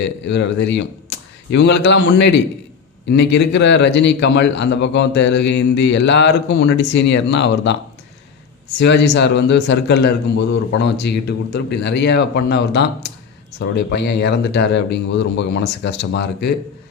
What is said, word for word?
இவர் தெரியும். இவங்களுக்கெல்லாம் முன்னாடி இன்றைக்கி இருக்கிற ரஜினி, கமல், அந்த பக்கம் தெலுங்கு, ஹிந்தி எல்லாருக்கும் முன்னாடி சீனியர்னால் அவர் தான். சிவாஜி சார் வந்து சர்க்கிளில் இருக்கும்போது ஒரு படம் வச்சுக்கிட்டு கொடுத்துரு, இப்படி நிறையா பண்ண அவர் தான். சாருடைய பையன் இறந்துட்டார் அப்படிங்கும்போது ரொம்ப மனசு கஷ்டமாக இருக்குது.